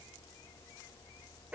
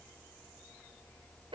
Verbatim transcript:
(no speech)